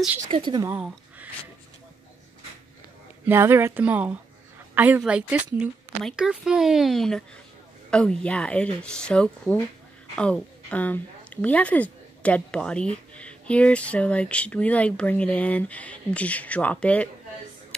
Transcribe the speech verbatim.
Let's just go to the mall. Now they're at the mall. I like this new microphone. Oh yeah, it is so cool. Oh, um, we have his dead body here, so like, should we like bring it in and just drop it?